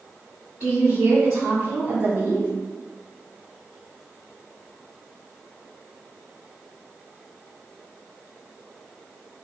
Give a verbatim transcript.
Do you hear the talking of the leaf?